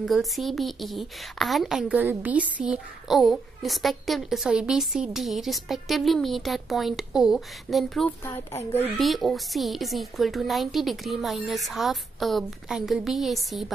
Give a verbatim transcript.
angle C B E and angle B C O respectively, sorry B C D respectively meet at point O, then prove that angle B O C is equal to ninety degree minus half uh, angle B A C by